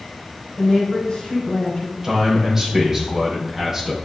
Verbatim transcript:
The neighboring street lantern. Time and space glided past us.